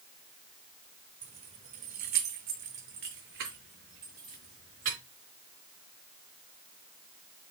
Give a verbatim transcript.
(no speech)